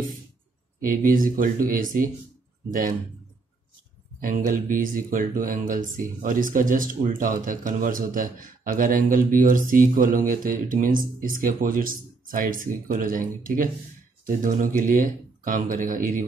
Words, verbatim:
if A B is equal to A C then angle B is equal to angle C, और इसका just उल्टा होता है, converse होता है। अगर एंगल B और C इक्वल होंगे तो इट मीन्स इसके अपोजिट साइड्स इक्वल हो जाएंगे, ठीक है। तो दोनों के लिए काम करेगा।